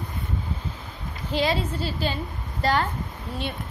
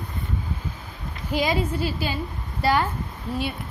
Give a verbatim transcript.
Here is written the new